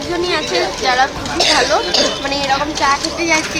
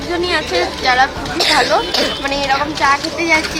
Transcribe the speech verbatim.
একজনই আছে যারা খুবই ভালো, মানে এরকম চা খেতে যাচ্ছি